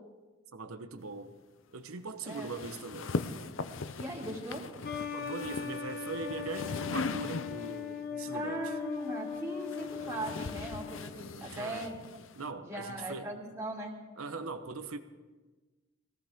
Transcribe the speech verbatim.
Salvador é muito bom. Eu tive em Porto Seguro é. uma vez também. E aí, gostou? Bonito, minha viagem foi minha viagem de Incidente. Ah, aqui sempre fazem, né? Uma coisa assim, até Não, a gente já é foi. tradição, né? Ah, não, quando eu fui